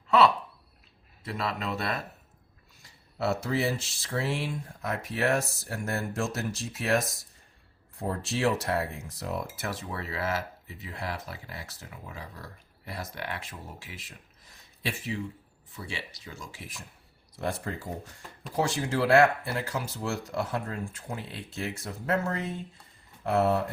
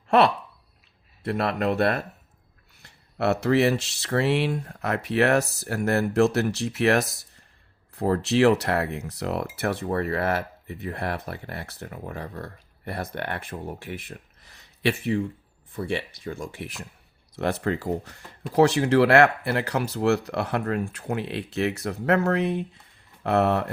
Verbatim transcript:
Huh. Did not know that. Uh, three inch screen, I P S, and then built-in G P S for geotagging. So it tells you where you're at if you have like an accident or whatever. It has the actual location if you forget your location. So that's pretty cool. Of course, you can do an app, and it comes with one hundred twenty-eight gigs of memory. Uh,